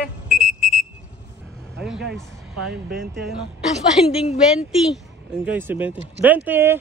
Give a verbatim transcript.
Ayun guys, finding twenty ayun o. Finding twenty. Ayun guys, si twenty. twenty!